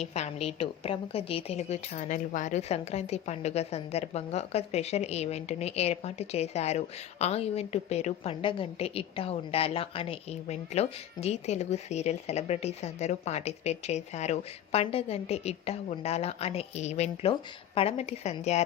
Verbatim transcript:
Family two ప్రముఖ G Telugu channel వారు సంక్రాంతి పండుగ సందర్భంగా ఒక స్పెషల్ ఈవెంట్ని ఏర్పాటు చేశారు. ఆ ఈవెంట్ పేరు పండగంటే ఇట్టా ఉండాలా అనే ఈవెంట్లో జీ తెలుగు సీరియల్ సెలబ్రిటీస్ అందరూ పార్టిసిపేట్ చేశారు. పండగంటే ఇట్టా ఉండాలా అనే ఈవెంట్లో పడమటి సంధ్య